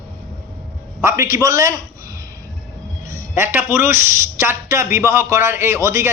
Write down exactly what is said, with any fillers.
আপনি কি বললেন? একটা পুরুষ চারটা বিবাহ করার এই অধিকার